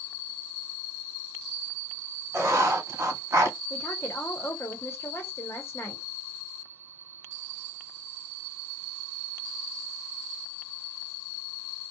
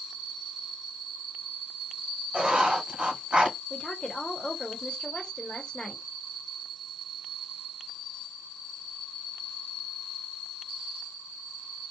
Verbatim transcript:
We talked it all over with Mister Weston last night.